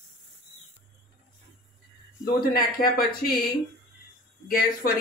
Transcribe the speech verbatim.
દૂધ નાખ્યા પછી ગેસ ફરી